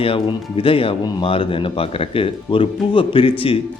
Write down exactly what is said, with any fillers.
விதையாகவும் விதையாகவும் மாறுதுன்னு பார்க்குறக்கு ஒரு பூவை பிரித்து